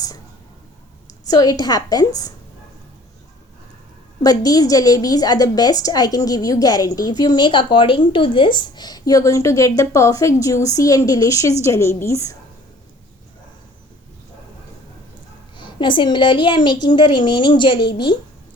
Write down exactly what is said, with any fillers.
So it happens. But these jalebis are the best, I can give you guarantee. If you make according to this, you are going to get the perfect, juicy and delicious jalebis. Now similarly, I am making the remaining jalebi.